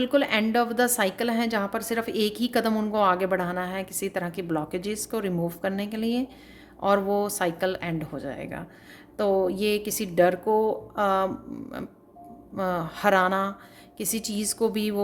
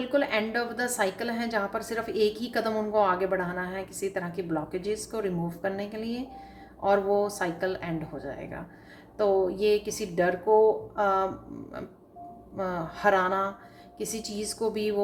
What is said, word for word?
बिल्कुल end of the cycle है, जहाँ पर सिर्फ एक ही कदम उनको आगे बढ़ाना है किसी तरह की ब्लॉकेजेस को रिमूव करने के लिए, और वो साइकिल एंड हो जाएगा। तो ये किसी डर को आ, आ, हराना, किसी चीज़ को भी वो